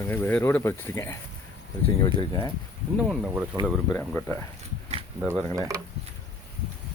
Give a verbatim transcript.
வேரோடு பறிச்சிருக்கேன், பறிச்சு இங்கே வச்சுருக்கேன். இன்னும் ஒன்று கூட சொல்ல விரும்புகிறேன் உங்கள்கிட்ட. இந்த பாருங்களேன்,